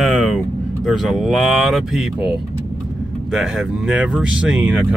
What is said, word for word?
Oh, there's a lot of people that have never seen a